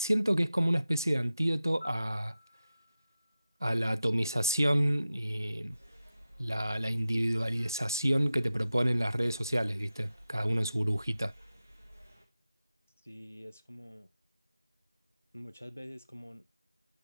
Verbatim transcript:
siento que es como una especie de antídoto a, a la atomización y la, la individualización que te proponen las redes sociales, ¿viste? Cada uno en su burbujita. Sí, es como muchas veces como